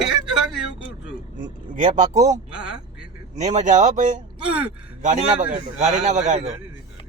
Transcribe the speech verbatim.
gap પાકું નહીં મજા આવે ભાઈ ગાડી ના બગાડો ગાડી ના બગાડો